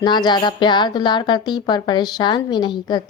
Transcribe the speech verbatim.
ना ज़्यादा प्यार दुलार करती पर परेशान भी नहीं करती।